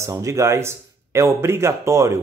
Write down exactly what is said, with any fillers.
de gás, é obrigatório